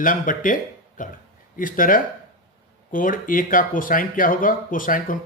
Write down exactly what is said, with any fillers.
लंब बट्टे कर्ण। इस तरह कोण ए का कोसाइन क्या होगा, कोसाइन को